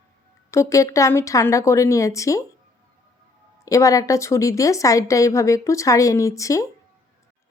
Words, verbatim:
তো কেকটা আমি ঠান্ডা করে নিয়েছি। এবার একটা ছুরি দিয়ে সাইডটা এইভাবে একটু ছাড়িয়ে নিচ্ছি।